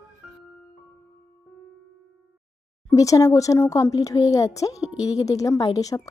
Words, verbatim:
বিছানা গোছানো কমপ্লিট হয়ে গেছে। এদিকে দেখলাম বাইরে সব